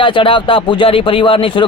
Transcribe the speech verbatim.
ચડાવતા પૂજારી પરિવારની સુરક્ષા